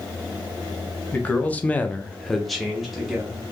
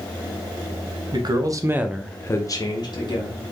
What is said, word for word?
The girl's manner had changed again.